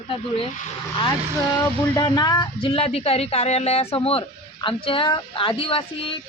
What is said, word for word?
धुळे आज बुलढाणा जिल्हाधिकारी कार्यालयासमोर आमच्या आदिवासी